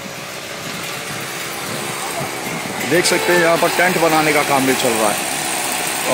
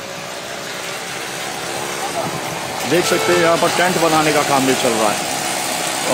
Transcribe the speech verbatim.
देख सकते हैं यहाँ पर टेंट बनाने का काम भी चल रहा है।